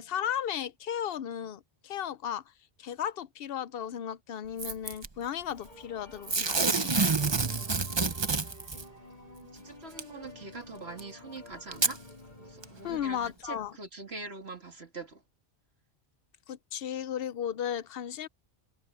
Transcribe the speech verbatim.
사람의 케어는 케어가 개가 더 필요하다고 생각해? 아니면은 고양이가 더 필요하다고 생각해? 직접적인 거는 개가 더 많이 손이 가지 않나? 응, 맞아. 그 두 개로만 봤을 때도. 그치. 그리고 늘 관심